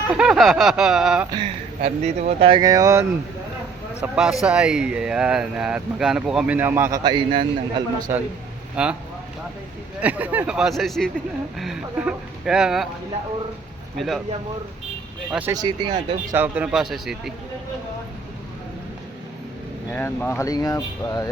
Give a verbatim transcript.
Andito po tayo ngayon sa Pasay. Ayan, at maghanap po kami ng mga kakainan ng almusal. Ha? Pasay City na. Kaya nga. Milaor. Pasay City nga to. Sakop to ng Pasay City. Ayan, mga kalingap.